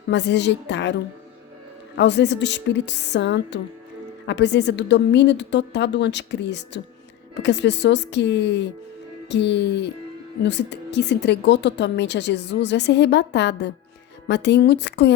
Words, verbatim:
mas rejeitaram. A ausência do Espírito Santo, a presença do domínio do total do anticristo. Porque as pessoas que, que, não se, que se entregou totalmente a Jesus vai ser arrebatada. Mas tem muitos que conhecem